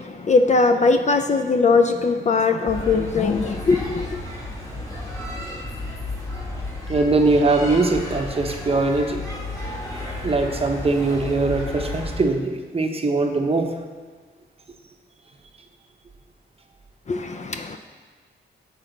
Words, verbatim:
It uh, bypasses the logical part of your brain. And then you have music that's just pure energy, like something you hear on Fresh Festival. It makes you want to move.